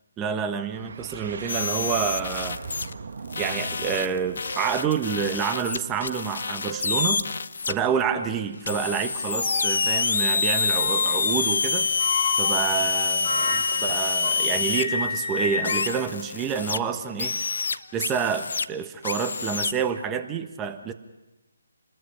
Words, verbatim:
لا لا لامين يامال كسر ال ميتين لان هو يعني آه، عقده اللي عمله لسه عامله مع برشلونة، فده اول عقد ليه، فبقى لعيب خلاص فاهم بيعمل عقو- عقود وكده. فبقى بقى يعني ليه قيمة تسويقية، قبل كده ما كانش ليه لان هو اصلا ايه، لسه في حوارات لمسية والحاجات دي فلسه